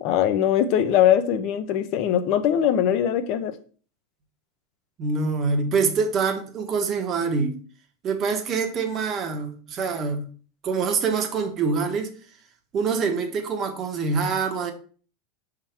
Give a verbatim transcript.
Ay, no, estoy, la verdad estoy bien triste y no, no tengo ni la menor idea de qué hacer. No, Ari, pues te, te voy a dar un consejo, Ari. Me parece que ese tema, o sea, como esos temas conyugales, uno se mete como a aconsejar o a